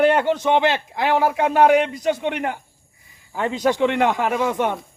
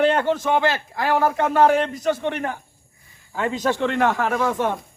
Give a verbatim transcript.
এখন সব এক আমি ওনার কান্না আর বিশ্বাস করি না আমি বিশ্বাস করি না আরে বাসান